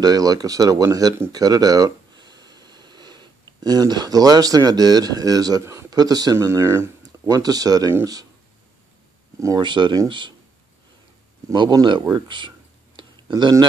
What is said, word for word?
Like I said, I went ahead and cut it out. And the last thing I did is I put the sim in there, went to settings, more settings, mobile networks, and then